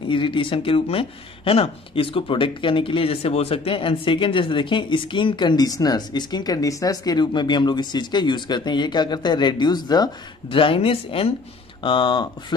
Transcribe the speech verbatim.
Irritation के रूप में, है ना, इसको प्रोटेक्ट करने के लिए जैसे बोल सकते हैं। एंड सेकंड जैसे देखें स्किन कंडीशनर्स, स्किन कंडीशनर्स के रूप में भी हम लोग इस चीज का यूज करते हैं। ये क्या करता है, रेड्यूस द ड्राइनेस एंड